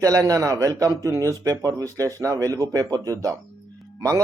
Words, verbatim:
Telangana welcome to news paper విశ్లేషణ. వెలుగు paper చూద్దాం.